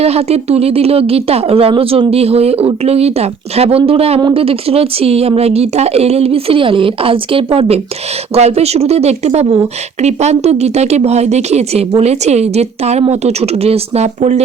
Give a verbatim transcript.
হাতে তুলে দিল গীতা। রণচণ্ডী হয়ে উঠল গীতা। হ্যাঁ বন্ধুরা, এমনটা দেখতে চলেছি আমরা গীতা এলএলবি সিরিয়ালের আজকের পর্বে। গল্পের শুরুতে দেখতে পাবো কৃপান্ত গীতাকে ভয় দেখিয়েছে, বলেছে যে তার মতো ছোট ড্রেস না পরলে